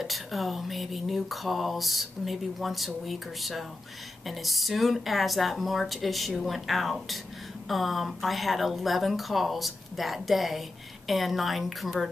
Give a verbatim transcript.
oh, maybe new calls maybe once a week or so. And as soon as that March issue went out, um, I had eleven calls that day and nine converted